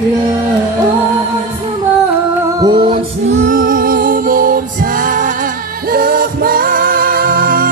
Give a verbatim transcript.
온수 몸 살려